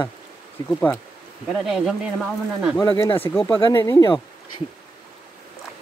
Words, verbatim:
Sikupa. Kada deh, jam dia mau mana na. Mau lagi nak sikupa ganit ninyo.